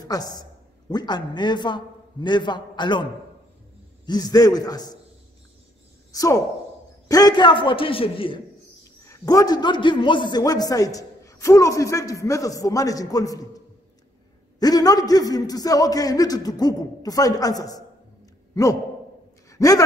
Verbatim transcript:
us. We are never, never alone. He's there with us. So, pay careful attention here. God did not give Moses a website full of effective methods for managing conflict. He did not give him to say, okay, you need to do Google to find answers. No. Neither